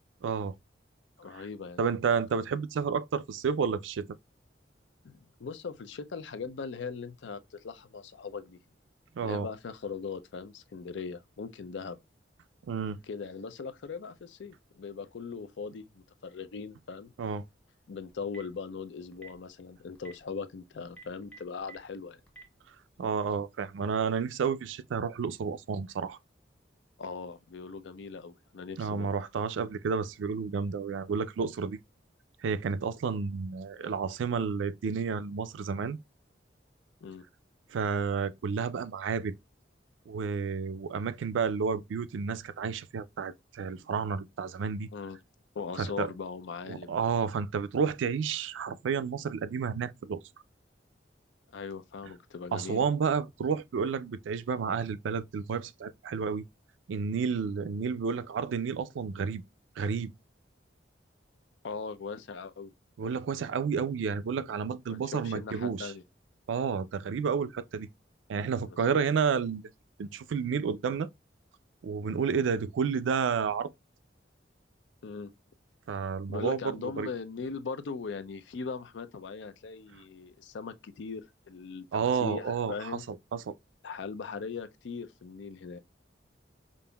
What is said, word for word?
اه. رهيبة طب يعني. انت انت بتحب تسافر اكتر في الصيف ولا في الشتاء؟ بص، هو في الشتاء الحاجات بقى اللي هي اللي انت بتطلعها مع صحابك دي، اللي هي اه. بقى فيها خروجات، فاهم؟ اسكندرية، ممكن دهب امم. كده يعني. بس الأكترية بقى في الصيف بيبقى كله فاضي، متفرغين، فاهم؟ اه. بنطول بقى، نقعد أسبوع مثلا انت وصحابك، انت فاهم، تبقى قاعدة حلوة يعني. اه. اه فاهم. انا انا نفسي قوي في الشتاء اروح الاقصر واسوان بصراحه. اه، بيقولوا جميلة أوي، أنا نفسي اه ما برضه. روحتهاش قبل كده، بس بيقولوا جامده قوي يعني. بيقول لك الاقصر دي هي كانت اصلا العاصمه الدينيه لمصر زمان. مم. فكلها بقى معابد و... واماكن بقى اللي هو بيوت الناس كانت عايشه فيها بتاعت الفراعنه بتاع زمان دي. مم. وآثار فانت بقى ومعالم. اه فانت بتروح تعيش حرفيا مصر القديمه هناك في الاقصر. أيوة فاهمك، بتبقى جميلة. أسوان بقى بتروح بيقول لك بتعيش بقى مع أهل البلد، الفايبس بتاعتهم حلوة قوي. النيل النيل بيقول لك عرض النيل أصلا غريب غريب. اه، واسع أوي. بيقول لك واسع قوي قوي يعني، بيقول لك على مد ما البصر تشوفش ما الناحية تجيبوش. التانية. اه ده غريبة قوي الحتة دي. يعني احنا في القاهرة بالظبط. هنا ال- بنشوف النيل قدامنا وبنقول ايه ده، ده كل ده عرض. مم. بقول فالموضوع لك برضه عندهم غريب. النيل برضو يعني، في بقى محمية طبيعية، هتلاقي السمك كتير، اه التماسيح، اه فاهم؟ حصل حصل. الحياة البحرية كتير في النيل هناك.